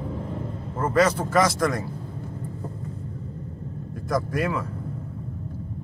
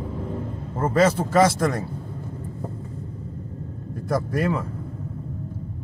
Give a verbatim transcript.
Roberto Castellin, Itapema.